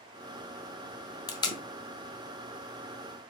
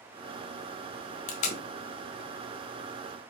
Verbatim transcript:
(no speech)